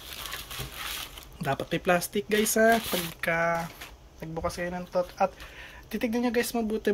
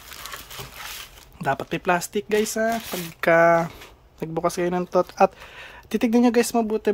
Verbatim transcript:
Dapat may plastic guys ha, pagka nagbukas kayo ng tot. At titignan nyo guys mabuti